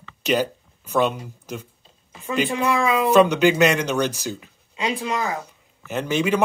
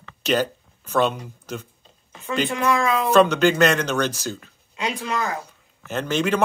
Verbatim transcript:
get from the from big, tomorrow from the big man in the red suit. And tomorrow. And maybe tomorrow.